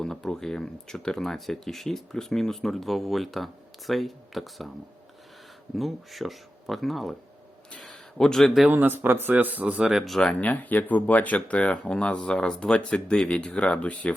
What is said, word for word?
напруги чотирнадцять і шість плюс-мінус нуль цілих два вольта. Цей так само. Ну що ж, погнали. Отже, йде у нас процес заряджання. Як ви бачите, у нас зараз двадцять дев'ять градусів